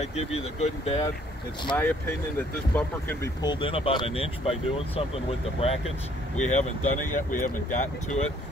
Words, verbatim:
I give you the good and bad. It's my opinion that this bumper can be pulled in about an inch by doing something with the brackets. We haven't done it yet. We haven't gotten to it.